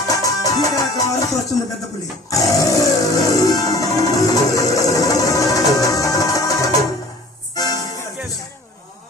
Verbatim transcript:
ఇక్కడ వరకు వస్తుంది పెద్ద పులి.